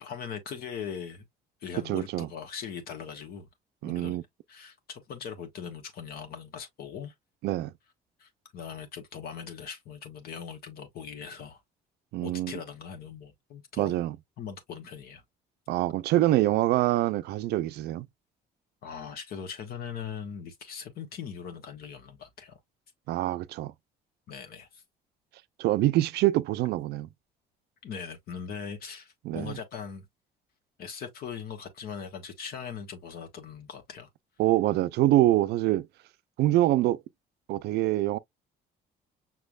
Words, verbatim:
화면의 크기에 의한 그쵸, 그쵸. 몰입도가 확실히 달라가지고 그래도 음, 첫 번째로 볼 때는 무조건 영화관 가서 보고 네. 그 다음에 좀 더 마음에 들다 싶으면 좀 더 내용을 좀 더 보기 위해서 음, 오티티라던가 아니면 뭐 더 맞아요. 한 번 더 보는 편이에요. 아, 그럼 최근에 영화관을 가신 적 있으세요? 아, 아쉽게도 최근에는 미키 세븐틴 이후로는 간 적이 없는 것 같아요. 아, 그쵸. 네네. 저 미키 십칠도 보셨나 보네요. 네네. 봤는데 뭔가 네. 약간 에스에프인 것 같지만 약간 제 취향에는 좀 벗어났던 것 같아요. 어, 맞아요. 저도 사실 봉준호 감독 어, 되게